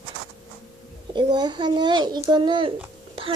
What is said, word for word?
이건 하늘, 이거는